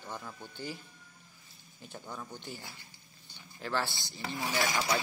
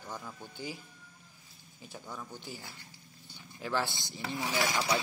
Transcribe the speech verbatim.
warna putih. Ini cat warna putih ya, bebas. Ini mau merek apa aja